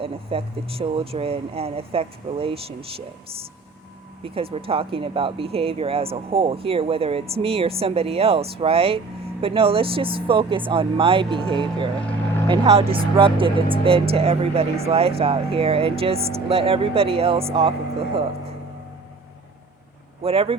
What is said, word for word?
and affect the children and affect relationships, because we're talking about behavior as a whole here, whether it's me or somebody else, right? But no, let's just focus on my behavior and how disruptive it's been to everybody's life out here, and just let everybody else off of the hook. What everybody